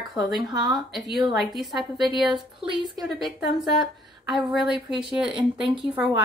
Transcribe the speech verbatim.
clothing haul. If you like these type of videos, please give it a big thumbs up. I really appreciate it, and thank you for watching.